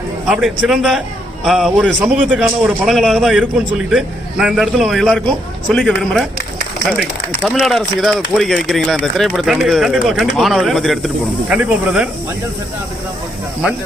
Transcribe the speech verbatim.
அப்படி சிறந்த ஒரு சமூகத்துக்கான ஒரு படங்களாக தான் இருக்கும்னு சொல்லிட்டு நான் இந்த இடத்துல எல்லாருக்கும் சொல்லிக்க விரும்புறேன். நன்றி. தமிழ்நாடு அரசுக்கு ஏதாவது கோரிக்கை வைக்கிறீங்களா இந்த திரைப்படத்தை? கண்டிப்பா கண்டிப்பா மாணவர்கள் மத்தியில் எடுத்துட்டு போகணும். கண்டிப்பா பிரதர்.